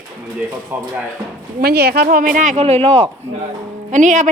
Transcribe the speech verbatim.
มันเย่เข้าท่อไม่ได้มันเย่เข้าท่อไม่ได้ก็เลยลอกอันนี้เอาไป